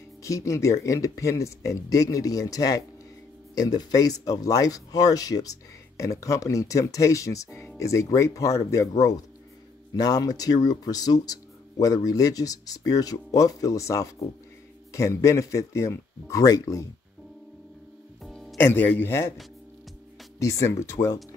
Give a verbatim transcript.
keeping their independence and dignity intact in the face of life's hardships and accompanying temptations is a great part of their growth. Non-material pursuits, whether religious, spiritual, or philosophical, can benefit them greatly. And there you have it. December twelfth,